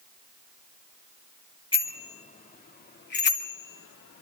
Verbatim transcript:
(no speech)